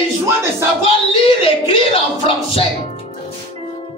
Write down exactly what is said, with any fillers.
Besoin de savoir lire et écrire en français.